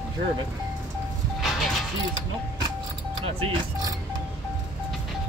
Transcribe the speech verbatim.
I'm sure of it. Yeah, seized. Nope. Not seized.